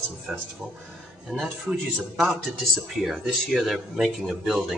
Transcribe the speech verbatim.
Festival, and that Fuji's about to disappear. This year they're making a building